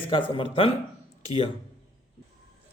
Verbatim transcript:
इसका समर्थन किया।